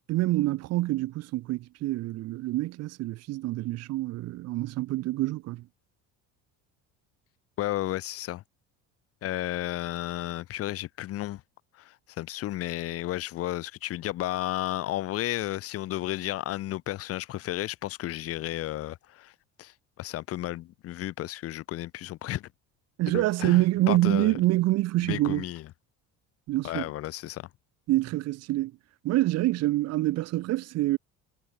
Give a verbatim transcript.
Et même on apprend que du coup son coéquipier, euh, le, le mec là, c'est le fils d'un des méchants, euh, un ancien pote de Gojo, quoi. Ouais, ouais, ouais, c'est ça. Euh... Purée, j'ai plus le nom. Ça me saoule, mais ouais, je vois ce que tu veux dire. Bah, en vrai, euh, si on devrait dire un de nos personnages préférés, je pense que j'irais. euh, Bah, c'est un peu mal vu parce que je connais plus son prénom. Je- Le Ah, c'est Meg- Megumi, partenaire Megumi Fushiguro, Megumi. bien sûr. Ouais, voilà, c'est ça. Il est très très stylé. Moi, je dirais que j'aime un de mes persos préf, c'est